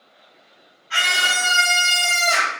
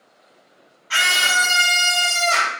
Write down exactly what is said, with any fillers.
(no speech)